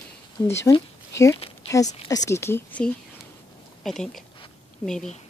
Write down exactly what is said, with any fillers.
And this one here has a skiki, see? I think. Maybe.